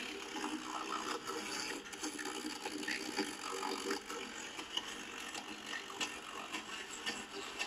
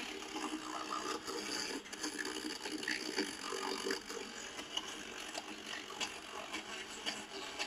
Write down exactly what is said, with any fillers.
(no speech)